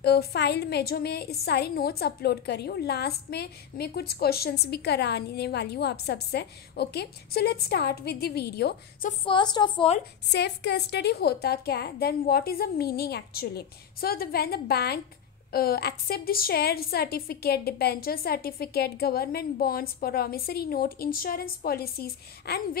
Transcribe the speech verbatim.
File में जो मैं इस सारी नोट्स अपलोड करी हूँ, लास्ट में मैं कुछ क्वेश्चंस भी कराने वाली हूँ आप सबसे। Okay, so let's start with the video. So first of all, self custody होता क्या है, then what is the meaning actually. So the when the bank Uh, accept the share certificate, debenture certificate, government bonds, promissory note, insurance policies and